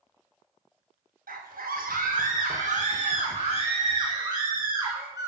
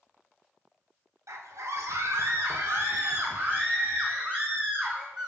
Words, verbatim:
(no speech)